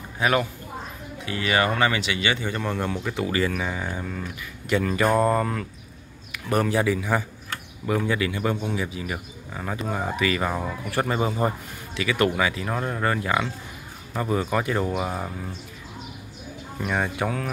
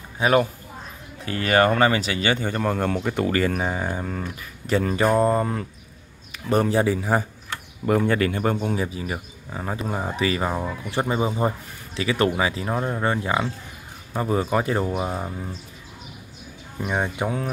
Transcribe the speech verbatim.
Hello, thì hôm nay mình sẽ giới thiệu cho mọi người một cái tủ điện dành cho bơm gia đình ha, bơm gia đình hay bơm công nghiệp gì được, à, nói chung là tùy vào công suất máy bơm thôi. Thì cái tủ này thì nó rất là đơn giản, nó vừa có chế độ uh, chống